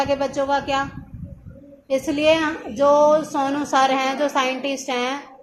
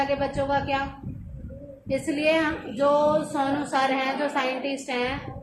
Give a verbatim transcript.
के बच्चों का क्या। इसलिए जो सोनू सर हैं, जो साइंटिस्ट हैं,